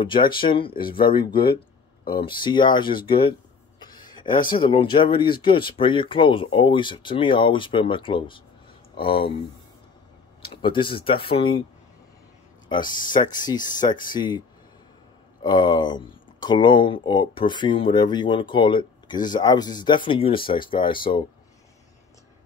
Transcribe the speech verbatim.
Projection is very good. Um, sillage is good. And I said the longevity is good. Spray your clothes. Always, to me, I always spray my clothes. Um, but this is definitely a sexy, sexy um, cologne or perfume, whatever you want to call it. Because this is obviously, it's definitely unisex, guys. So